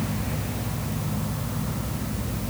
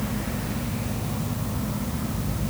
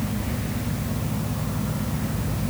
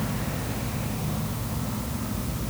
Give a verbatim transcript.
(no speech)